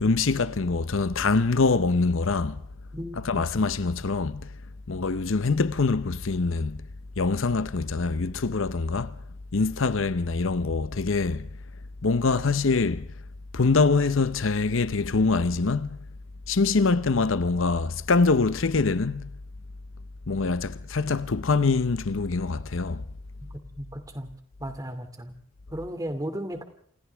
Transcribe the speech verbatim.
음식 같은 거 저는 단 거 먹는 거랑 아까 말씀하신 것처럼 뭔가 요즘 핸드폰으로 볼 수 있는 영상 같은 거 있잖아요. 유튜브라던가 인스타그램이나 이런 거 되게 뭔가 사실 본다고 해서 제게 되게 좋은 건 아니지만 심심할 때마다 뭔가 습관적으로 틀게 되는 뭔가 살짝, 살짝 도파민 중독인 것 같아요. 그쵸, 그쵸. 맞아요, 맞아요. 그런 게 모든 게